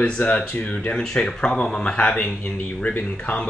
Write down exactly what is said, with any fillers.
is uh, to demonstrate a problem I'm having in the ribbon combo